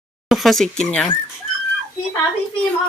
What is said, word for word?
เขาสิกินยังพี่ฟ้าพี่ฟิล์ม